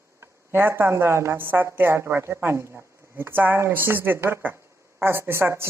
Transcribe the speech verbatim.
ह्या तांदळाला सात ते आठ वाटे पाणी लागतं. हे चांगले शिजलेत बरं का, पाच ते सात